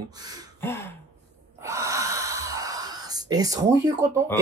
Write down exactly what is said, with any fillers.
え、そういうこと？